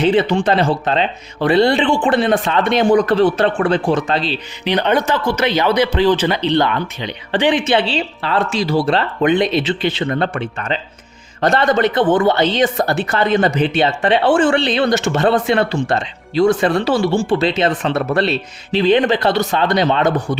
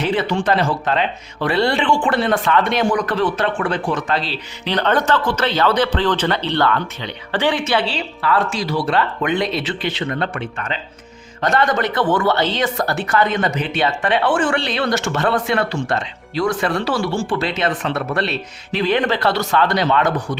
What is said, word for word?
ಧೈರ್ಯ ತುಂಬ್ತಾನೆ ಹೋಗ್ತಾರೆ. ಅವರೆಲ್ಲರಿಗೂ ಕೂಡ ನಿನ್ನ ಸಾಧನೆಯ ಮೂಲಕವೇ ಉತ್ತರ ಕೊಡಬೇಕು ಹೊರತಾಗಿ ನೀನು ಅಳುತ್ತಾ ಕೂತ್ರೆ ಯಾವುದೇ ಪ್ರಯೋಜನ ಇಲ್ಲ ಅಂತ ಹೇಳಿ. ಅದೇ ರೀತಿಯಾಗಿ ಆರತಿ ಧೋಗ್ರಾ ಒಳ್ಳೆ ಎಜುಕೇಷನನ್ನು ಪಡೀತಾರೆ. ಅದಾದ ಬಳಿಕ ಓರ್ವ ಐ ಎ ಎಸ್ ಅಧಿಕಾರಿಯನ್ನು ಭೇಟಿಯಾಗ್ತಾರೆ. ಅವರು ಇವರಲ್ಲಿ ಒಂದಷ್ಟು ಭರವಸೆಯನ್ನು ತುಂಬುತ್ತಾರೆ. ಇವರು ಸೇರಿದಂತೆ ಒಂದು ಗುಂಪು ಭೇಟಿಯಾದ ಸಂದರ್ಭದಲ್ಲಿ ನೀವು ಏನು ಬೇಕಾದರೂ ಸಾಧನೆ ಮಾಡಬಹುದು